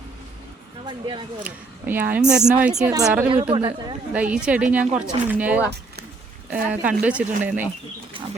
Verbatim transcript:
ഞാനും വരുന്ന വഴിക്ക് വേറൊരു വീട്ടിൽ നിന്ന് ഈ ചെടി ഞാൻ കുറച്ച് മുന്നേ കണ്ടു വെച്ചിട്ടുണ്ടായിരുന്നേ.